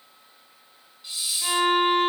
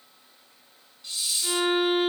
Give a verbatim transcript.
(no speech)